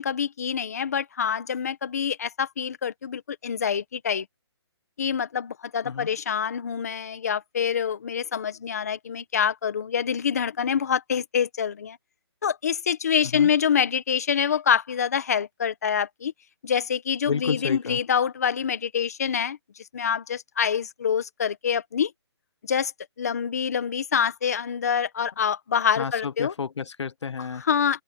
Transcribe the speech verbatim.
कभी की नहीं है, बट हाँ, जब मैं कभी ऐसा फ़ील करती हूँ बिल्कुल एंग्ज़ायटी टाइप कि मतलब बहुत ज़्यादा हुँ, हुँ। परेशान हूँ मैं या फिर मेरे समझ नहीं आ रहा है कि मैं क्या करूँ या दिल की धड़कनें बहुत तेज़-तेज़ चल रही हैं। तो इस हुँ, सिचुएशन हुँ। में जो मेडिटेशन है वो काफ़ी ज़्यादा हेल्प करता है आपकी। जैसे कि जो बिल्कुल ब्रीथ सही इन कहा। ब्रीथ आउट वाली मेडिटेशन है, जिसमें आप जस्ट आइज़ क्लोज़ करके अपनी जस्ट लंबी-लंबी साँसें अंदर और आ बाहर साँसों करते पे हो। फ़ोकस करते हैं। हाँ,